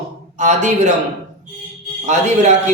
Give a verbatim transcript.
आदि विराम आदि विराम